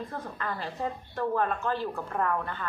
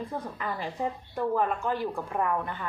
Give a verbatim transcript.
เครื่องสำอางเนี่ยแทรกตัวแล้วก็อยู่กับเรานะคะ